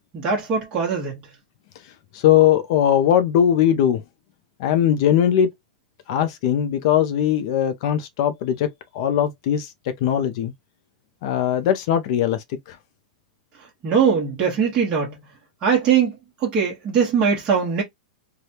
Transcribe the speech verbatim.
That's what causes it. So, uh, what do we do? I'm genuinely asking because we uh, can't stop reject all of this technology. Uh, that's not realistic. No, definitely not. I think, okay, this might sound negative.